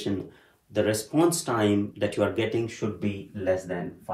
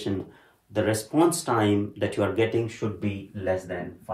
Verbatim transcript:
the response time that you are getting should be less than five